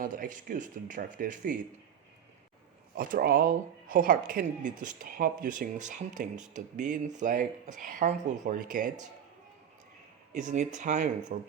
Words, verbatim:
another excuse to drag their feet. After all, how hard can it be to stop using something that's been flagged as harmful for decades? Isn't it time for